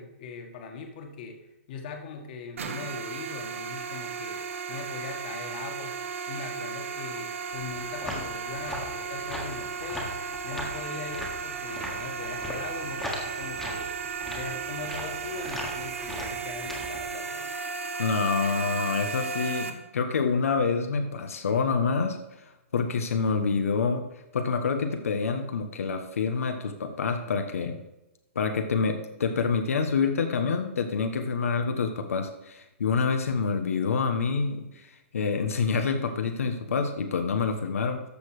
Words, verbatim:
eh, para mí porque yo estaba como que enfermo de oído, entonces como que no me podía caer agua. Y me acuerdo que pues nunca cuando iban a la fiesta en la escuela, yo no podía ir porque no me podía caer agua, me quedaba como que dejó como todo así, y me quedé en mi casa. No, eso sí, creo que una vez me pasó nomás porque se me olvidó, porque me acuerdo que te pedían como que la firma de tus papás para que, para que te, me- te permitieran subirte al camión, te tenían que firmar algo tus papás. Y una vez se me olvidó a mí eh, enseñarle el papelito a mis papás y pues no me lo firmaron.